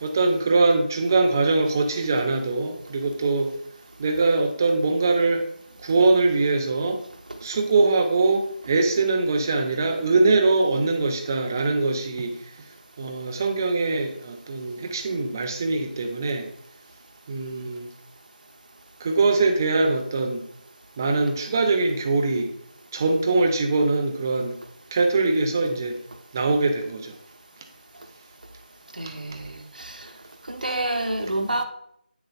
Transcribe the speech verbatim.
어떤 그러한 중간 과정을 거치지 않아도, 그리고 또 내가 어떤 뭔가를 구원을 위해서 수고하고 애쓰는 것이 아니라 은혜로 얻는 것이다 라는 것이 어, 성경의 어떤 핵심 말씀이기 때문에 음, 그것에 대한 어떤 많은 추가적인 교리, 전통을 집어넣은 그런 캐톨릭에서 이제 나오게 된 거죠. 네. 근데 로마